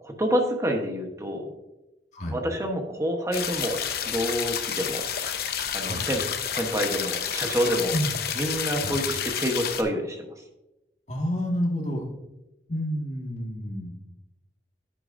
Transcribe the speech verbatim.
言葉遣いで言うと、はい。私はもう後輩でも同期でも、あの、せん先輩でも社長でも、うん。みんなそう言って敬語を使うようにしてます。ああ、なるほど。うーん。